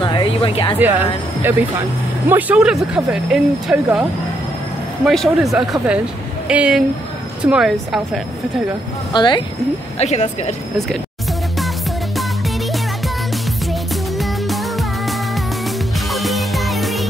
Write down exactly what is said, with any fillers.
You won't get as yeah, burnt. It'll be fine. My shoulders are covered in toga. My shoulders are covered in tomorrow's outfit for toga. Are they? Mm-hmm. Okay, that's good. That's good.